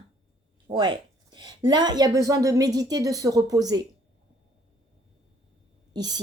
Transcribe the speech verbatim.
Ouais. Là, il y a besoin de méditer, de se reposer. Ici.